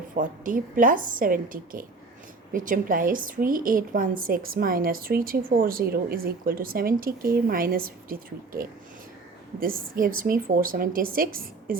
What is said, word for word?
forty plus seventy k, which implies three eight one six minus three three four zero is equal to seventy k minus fifty-three k. This gives me four hundred seventy-six is